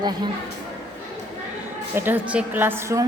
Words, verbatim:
দেখেন এটা হচ্ছে ক্লাসরুম।